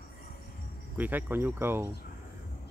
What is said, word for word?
Quý khách có nhu cầu